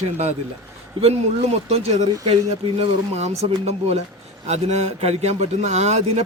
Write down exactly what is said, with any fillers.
ഉണ്ടാകത്തില്ല. ഇവൻ മുള്ളു മൊത്തം ചെതറി കഴിഞ്ഞാൽ പിന്നെ വെറും മാംസപിണ്ഡം പോലെ അതിനെ കഴിക്കാൻ പറ്റുന്ന ആ അതിനെ